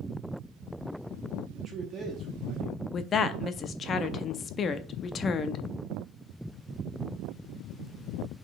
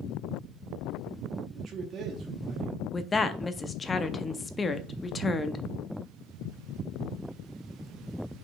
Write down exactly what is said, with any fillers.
The truth is, with that, Missus Chatterton's spirit returned.